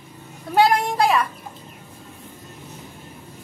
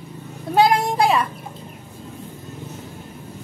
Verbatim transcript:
Meron yung kaya?